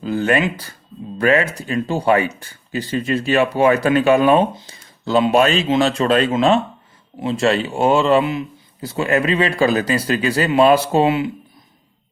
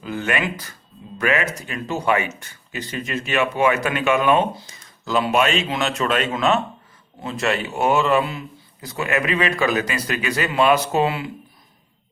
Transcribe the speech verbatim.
Length breadth into height, किसी चीज की आपको आयतन निकालना हो, लंबाई गुना चौड़ाई गुना ऊंचाई, और हम इसको एब्रीवेट कर लेते हैं इस तरीके से। मास को हम